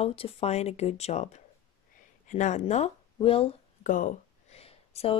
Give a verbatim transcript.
how to find a good job. هنا عندنا will go. So